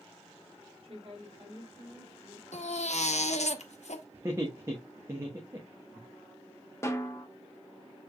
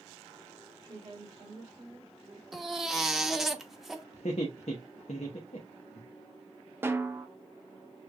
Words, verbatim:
Hehehe